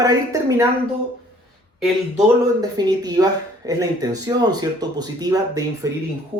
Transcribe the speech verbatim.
Para ir terminando, el dolo en definitiva es la intención, ¿cierto?, positiva de inferir injurias